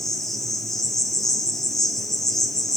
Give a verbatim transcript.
(no speech)